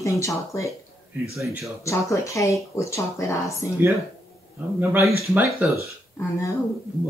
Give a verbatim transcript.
Anything chocolate. Anything chocolate. Chocolate cake with chocolate icing. Yeah. I remember I used to make those. I know.